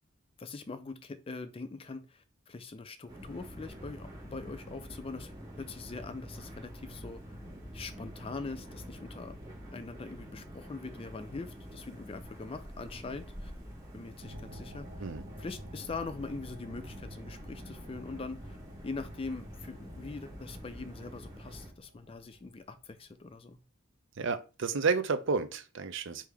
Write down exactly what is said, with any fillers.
Was ich mir auch gut ke äh, denken kann, vielleicht so 'ne Struktur vielleicht bei bei euch aufzubauen. Das hört sich sehr an, dass das relativ so spontan ist, dass nicht untereinander irgendwie besprochen wird, wer wann hilft. Das wird irgendwie einfach gemacht, anscheinend. Bin mir jetzt nicht ganz sicher. Mhm. Vielleicht ist da noch mal irgendwie so die Möglichkeit, so 'n Gespräch zu führen und dann, je nachdem, für wie das bei jedem selber so passt, dass man da sich irgendwie abwechselt oder so. Ja, das ist 'n sehr guter Punkt. Dankeschön.